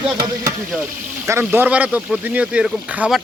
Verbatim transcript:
কারণ দরবারে তো প্রতিনিয়ত এরকম খাবার